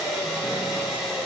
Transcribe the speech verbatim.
(no speech)